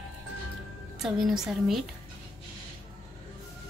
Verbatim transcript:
चवीनुसार मीठ,